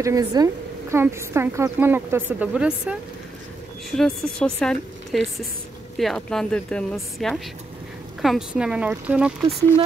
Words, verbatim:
Üniversitemizin kampüsten kalkma noktası da burası. Şurası sosyal tesis diye adlandırdığımız yer. Kampüsün hemen orta noktasında.